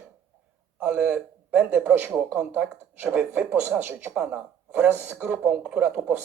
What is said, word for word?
ale będę prosił o kontakt, żeby wyposażyć pana wraz z grupą, która tu powstała.